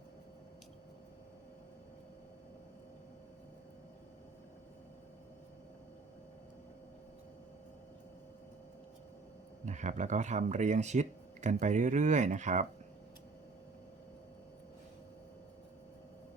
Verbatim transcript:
นะครับแล้วก็ทำเรียงชิดกันไปเรื่อยๆนะครับ